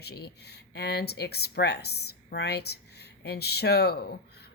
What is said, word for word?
energy and express, right? And show